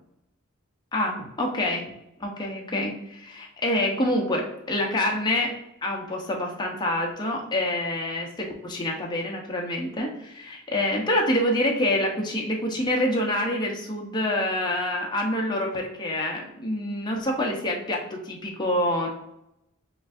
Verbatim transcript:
Ah, ok, ok, ok. E comunque la carne ha un posto abbastanza alto, eh, se cucinata bene naturalmente. Eh, però ti devo dire che la cuci- le cucine regionali del sud, eh, hanno il loro perché. eh. Mm, non so quale sia il piatto tipico.